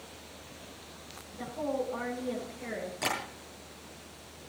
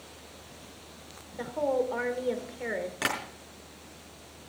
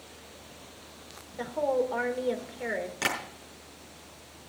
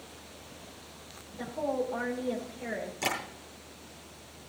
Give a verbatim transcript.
The whole army of Paris.